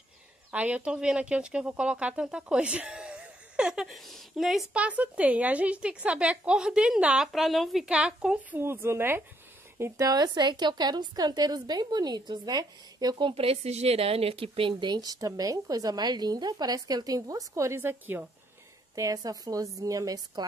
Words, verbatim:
Aí eu tô vendo aqui onde que eu vou colocar tanta coisa. Nem espaço tem. A gente tem que saber coordenar para não ficar confuso, né? Então, eu sei que eu quero uns canteiros bem bonitos, né? Eu comprei esse gerânio aqui pendente também, coisa mais linda. Parece que ele tem duas cores aqui, ó. Tem essa florzinha mesclada.